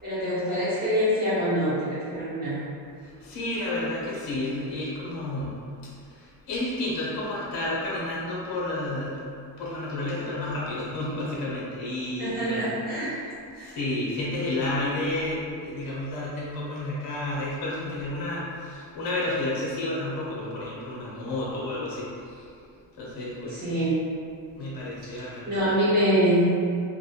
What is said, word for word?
Pero ¿te gustó la experiencia cuando te casaste por primera vez? Sí, la verdad que sí, es, es como... Es distinto, es como estar caminando por, eh, por la naturaleza, pero más rápido, básicamente. Y sí, sientes el aire, digamos, darte un poco en la cara, es pero sin tener una, una velocidad excesiva tampoco, como por ejemplo una moto o algo así. Entonces, pues, Sí. me pareció realmente No, a mí chévere. me,